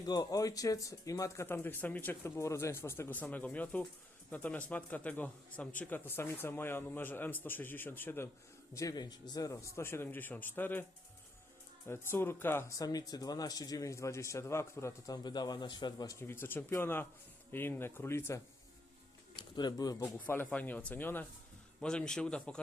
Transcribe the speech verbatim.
Jego ojciec i matka tamtych samiczek to było rodzeństwo z tego samego miotu, natomiast matka tego samczyka to samica moja o numerze M sto sześćdziesiąt siedem dziewięć zero sto siedemdziesiąt cztery. Córka samicy dwanaście dziewięć dwadzieścia dwa, która to tam wydała na świat właśnie wiceczempiona i inne królice, które były w Bogufale fajnie ocenione. Może mi się uda pokazać